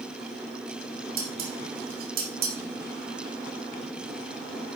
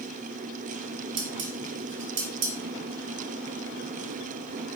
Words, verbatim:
(no speech)